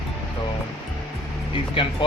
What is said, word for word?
So you can follow